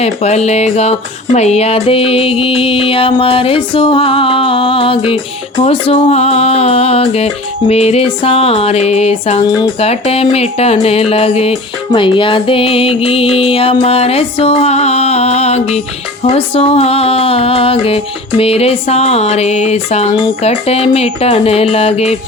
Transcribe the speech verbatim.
पल गाओ मैया देगी अमर सुहागे हो सुहागे। मेरे सारे संकट मिटने लगे मैया देगी अमर सुहागे हो सुहागे। मेरे सारे संकट मिटने लगे।